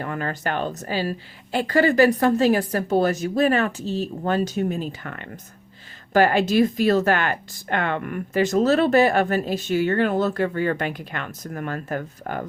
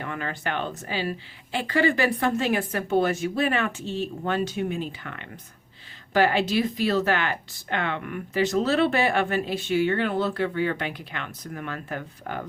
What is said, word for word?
on ourselves. And it could have been something as simple as you went out to eat one too many times. But I do feel that um, there's a little bit of an issue. You're going to look over your bank accounts in the month of, of